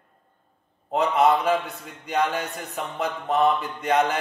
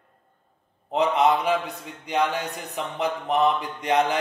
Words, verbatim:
और आगरा विश्वविद्यालय से संबद्ध महाविद्यालय